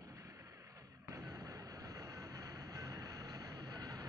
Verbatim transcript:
(no speech)